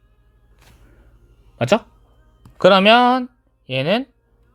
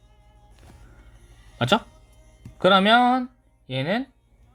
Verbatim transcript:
맞죠? 그러면 얘는